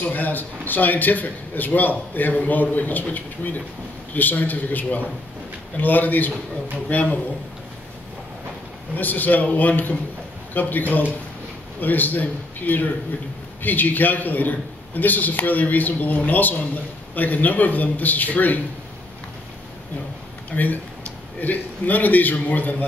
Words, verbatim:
also has scientific as well. They have a mode where you can switch between it to do scientific as well. And a lot of these are programmable. And this is uh, one com company called, what is his name, Peter, P G Calculator. And this is a fairly reasonable one also. And like a number of them, this is free. You know, I mean, it, it, none of these are more than like